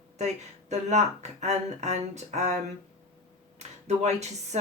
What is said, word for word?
the the luck and and um, the way to